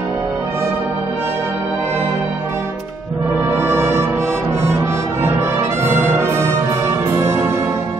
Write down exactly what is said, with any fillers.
(no speech)